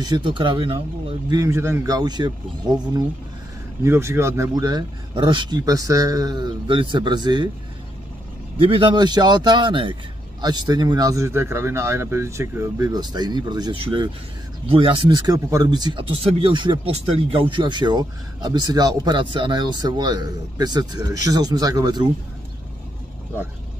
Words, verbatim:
Když je to kravina, vím, že ten gauč je v hovnu, nikdo přikrát nebude, rozštípe se velice brzy. Kdyby tam byl ještě altánek, ať stejně můj názor, že to je kravina a na pětiček by byl stejný, protože všude, já jsem dneska po Pardubicích a to jsem viděl všude postelí, gaučů a všeho, aby se dělala operace a najelo se, vole, pět set osmdesát kilometrů. Tak.